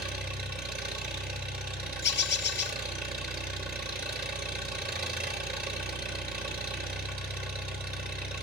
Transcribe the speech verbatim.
(no speech)